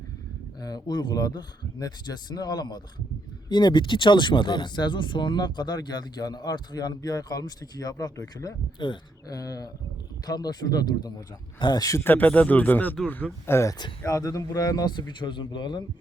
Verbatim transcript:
e, uyguladık. Neticesini alamadık. Yine bitki çalışmadı. Tabii yani. Sezon sonuna kadar geldik yani. Artık yani bir ay kalmıştı ki yaprak döküle. Evet. E, tam da şurada durdum hocam. Ha, şu, şu tepede şu durdum. Durdum. Evet. Ya dedim buraya nasıl bir çözüm bulalım.